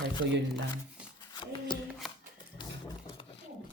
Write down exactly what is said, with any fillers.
Sabi ko yun lang.